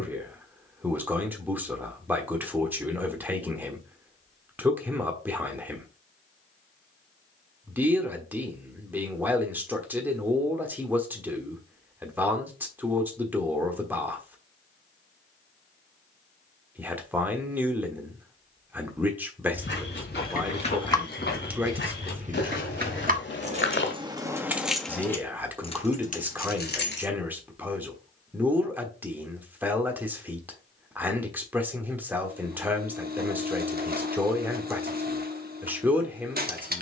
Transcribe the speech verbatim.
who was going to Bussorah by good fortune overtaking him, took him up behind him. Deir ad-Din, being well instructed in all that he was to do, advanced towards the door of the bath. He had fine new linen, and rich vestments provided for him with the greatest profusion. Deir had concluded this kind and generous proposal. Nur ad-Din fell at his feet, and expressing himself in terms that demonstrated his joy and gratitude, assured him that he